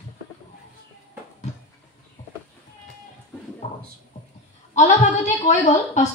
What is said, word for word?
অলপ আগতে কৈ গল